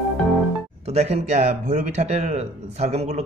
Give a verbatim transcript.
তো দেখেন ভৈরবী ঠাটের সারগামগুলো